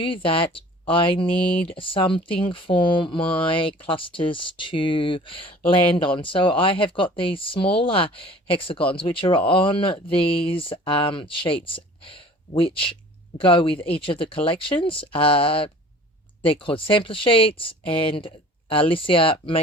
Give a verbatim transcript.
do that, I need something for my clusters to land on. So I have got these smaller hexagons which are on these um, sheets which go with each of the collections. Uh, they're called sampler sheets, and Alicia made